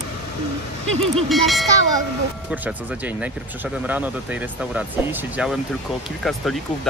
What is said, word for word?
Na skałach był. Kurczę, co za dzień. Najpierw przyszedłem rano do tej restauracji, siedziałem tylko kilka stolików dalej.